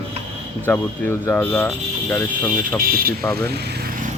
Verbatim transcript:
যাবতীয় যা যা গাড়ির সঙ্গে সব কিছুই পাবেন।